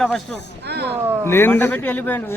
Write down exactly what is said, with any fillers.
First లేని పెట్టి వెళ్ళిపోయాడు.